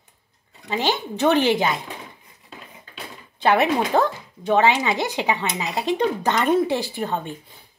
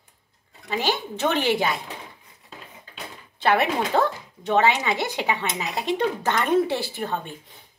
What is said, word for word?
মানে জড়িয়ে যায়, চাউয়ের মতো জড়ায় না যে সেটা হয় না। এটা কিন্তু দারুণ টেস্টি হবে।